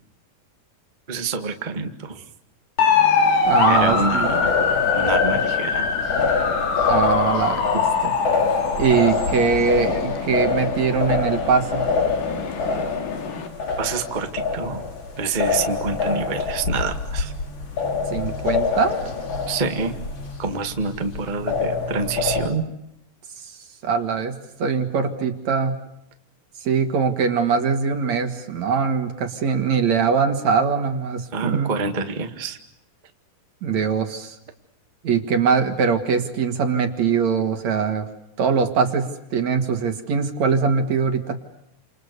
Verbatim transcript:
Pues se sobrecalentó. Era Ah, una, un arma ligera. ah, la dijiste. ¿Y qué, qué metieron en el pase? Pasas cortito. Es de cincuenta niveles, nada más. ¿Cincuenta? Sí, como es una temporada de transición. A la vez está bien cortita. Sí, como que nomás desde un mes, no, casi ni le ha avanzado, nomás. Ah, mm, cuarenta días. Dios. ¿Y qué más? ¿Pero qué skins han metido? O sea, todos los pases tienen sus skins. ¿Cuáles han metido ahorita?